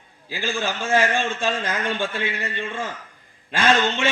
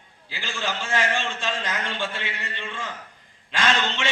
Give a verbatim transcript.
எங்களுக்கு ஒரு ஐம்பதாயிரம் ரூபாய் கொடுத்தாலும் நாங்களும் பத்தலைங்கன்னு சொல்றோம். நாலு உங்களை